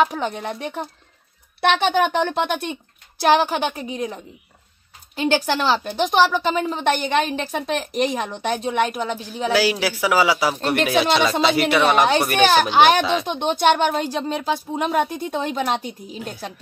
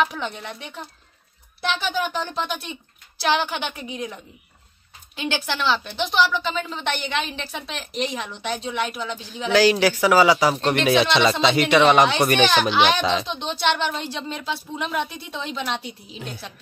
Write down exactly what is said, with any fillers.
आप लगेला देखा ताकत रहता है पता चीज चावा खदा के गिरे लगी इंडक्शन वहाँ पे। दोस्तों आप लोग कमेंट में बताइएगा इंडक्शन पे यही हाल होता है जो लाइट वाला बिजली वाला नहीं इंडक्शन वाला तो हमको भी नहीं अच्छा लगता, हीटर वाला हमको भी नहीं समझ में आता है। दोस्तों दो चार बार वही जब मेरे पास पूनम रहती थी तो वही बनाती थी इंडक्शन पे।